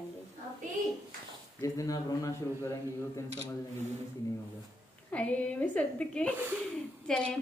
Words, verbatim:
जिस दिन आप रोना शुरू करेंगे वो दिन समझ लेंगे नहीं होगा। हाय मैं सद के चलें।